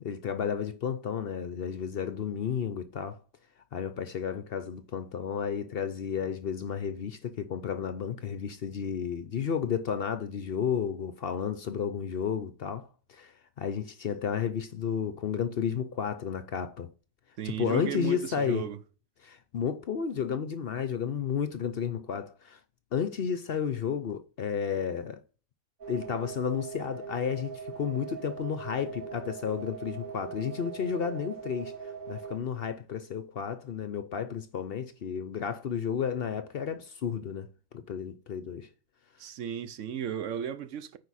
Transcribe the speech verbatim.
Ele trabalhava de plantão, né? Às vezes era domingo e tal. Aí meu pai chegava em casa do plantão, aí trazia às vezes uma revista que ele comprava na banca, revista de, de jogo, detonado de jogo, falando sobre algum jogo e tal. Aí a gente tinha até uma revista do, com Gran Turismo quatro na capa. Sim, Tipo, joguei antes de muito esse sair. jogo. Mo- Pô, jogamos demais, jogamos muito Gran Turismo quatro. Antes de sair o jogo, é, ele estava sendo anunciado. Aí a gente ficou muito tempo no hype até sair o Gran Turismo quatro. A gente não tinha jogado nem o três. Nós ficamos no hype para sair o quatro, né? Meu pai, principalmente, que o gráfico do jogo eh, na época era absurdo, né? Pro Play, Play dois. Sim, sim, eu, eu lembro disso, cara.